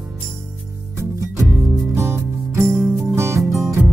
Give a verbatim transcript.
(no speech)